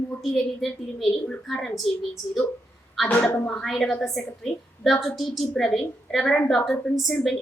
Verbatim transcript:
മൂർത്തി രവീന്ദ്രൻ തിരുമേനി ഉദ്ഘാടനം ചെയ്യുകയും ചെയ്തു. അതോടൊപ്പം മഹായിടവക secretary doctor T T Praveen, reverend doctor Prinson Ben